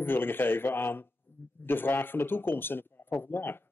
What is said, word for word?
invulling geven aan de vraag van de toekomst en de vraag van vandaag.